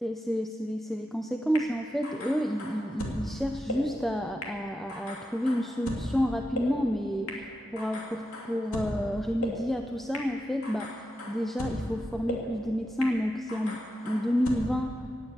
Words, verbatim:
C'est c'est c'est c'est les conséquences et en fait, eux, ils ils ils ils cherchent juste à à à à trouver une solution rapidement, mais pour av pour pour, heu, remédier à tout ça, en fait, bah, déjà, il faut former plus de médecins, donc c'est en en deux mille vingt